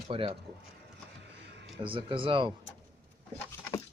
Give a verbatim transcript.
в порядку. Заказав